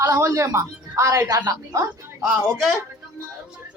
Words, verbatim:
అలా హోల్డ్ చేయమ్మా రైట్ అట్లా ఓకే